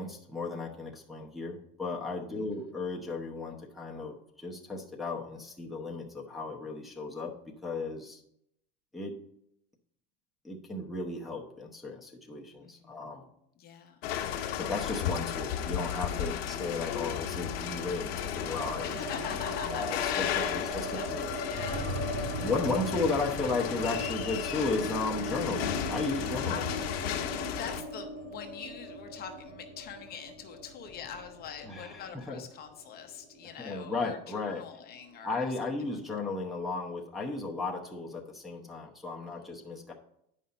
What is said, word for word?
It's more than I can explain here, but I do urge everyone to kind of just test it out and see the limits of how it really shows up because it it can really help in certain situations. Um, Yeah. but that's just one tool. You don't have to say like, "Oh, this is the way to figure out everything." Uh, it's just a, it's just a tool. One one tool that I feel like is actually good too is um journaling. I use journaling. That's the when you were talking ma turning it into a tool, yeah, I was like, "What about a pros cons list?" You know, Right, or right. journaling or I I something use like that. journaling along with I use a lot of tools at the same time, so I'm not just misguided.